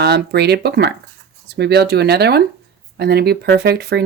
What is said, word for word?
um, braided bookmark. So maybe I'll do another one, and then it'd be perfect for